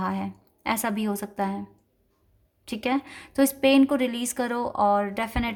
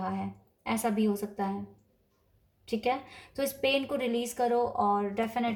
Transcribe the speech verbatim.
है, ऐसा भी हो सकता है। ठीक है, तो इस पेन को रिलीज़ करो और डेफिनेट